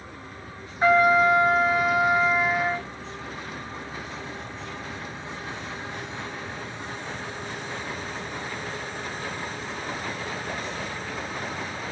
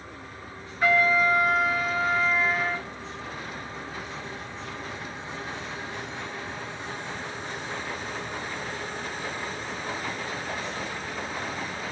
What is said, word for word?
(no speech)